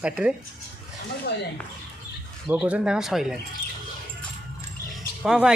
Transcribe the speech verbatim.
ପାଟିରେ ବୋଉ କହୁଛନ୍ତି ତାଙ୍କର ସଇଲାଣି। କ'ଣ